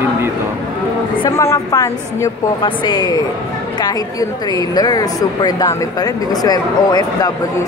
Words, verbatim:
Dito. Sa mga fans nyo po kasi kahit yung trailer, super dami pa rin because we have O F W